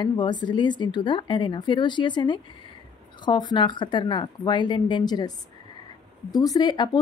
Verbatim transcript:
and was released into the arena. Ferocious यानी खौफनाक, खतरनाक, wild and dangerous. दूसरे